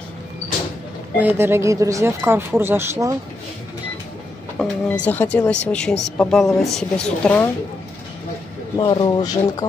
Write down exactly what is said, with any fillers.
Мои дорогие друзья, в Carrefour зашла. Захотелось очень побаловать себя с утра. Мороженка